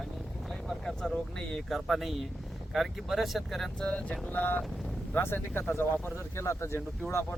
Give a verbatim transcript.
आणि कुठल्याही प्रकारचा रोग नाही आहे, करपा नाही आहे. कारण की बऱ्याच शेतकऱ्यांचं झेंडूला रासायनिक खताचा वापर जर केला तर झेंडू पिवळा पडतो.